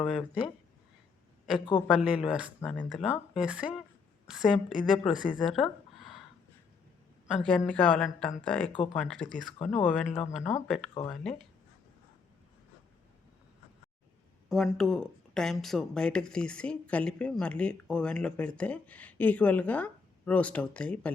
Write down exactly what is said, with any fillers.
వేది ఎక్కువ పల్లీలు వేస్తున్నాను ఇందులో. వేసి సేమ్ ఇదే ప్రొసీజర్, మనకి ఎన్ని కావాలంటే అంత ఎక్కువ క్వాంటిటీ తీసుకొని ఓవెన్లో మనం పెట్టుకోవాలి. వన్ టూ టైమ్స్ బయటకు తీసి కలిపి మళ్ళీ ఓవెన్లో పెడితే ఈక్వల్గా రోస్ట్ అవుతాయి పల్లీలు.